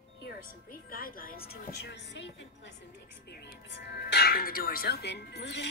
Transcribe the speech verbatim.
Here are some brief guidelines to ensure a safe and pleasant experience. When the doors open, move in.